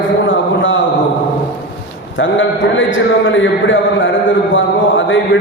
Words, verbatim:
தங்கள் பிள்ளை செல்வங்களை எப்படி அவர்கள் அறிந்திருப்பார்களோ அதை விட